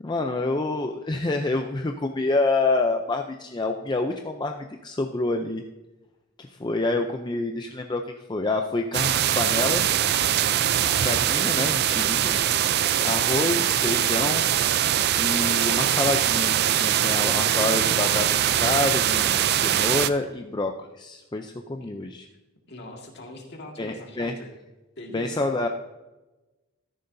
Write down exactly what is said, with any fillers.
Mano, eu eu eu comi a marmitinha, a minha última marmita que sobrou ali, que foi aí eu comi deixa eu lembrar o que que foi. Ah, foi carne de panela fraquinha, né, de pizza, arroz, feijão e uma saladinha que tinha, assim, uma salada de batata picada, de cenoura e brócolis. Foi isso que eu comi hoje. Nossa, tô inspirado nessa Bem janta. bem bem Delícia. saudável.